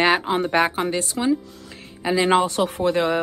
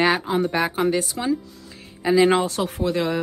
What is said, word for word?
mat on the back on this one. And then also for the